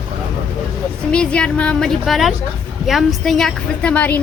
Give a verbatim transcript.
ስሜ ዚያድ መሐመድ ይባላል። የአምስተኛ ክፍል ተማሪ